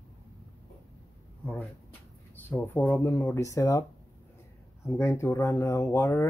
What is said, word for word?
All right, so four of them already set up. I'm going to run uh, water